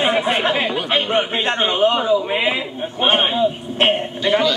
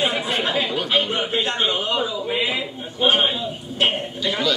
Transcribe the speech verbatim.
Hey, hey, hey, bro, get down on the low though, man.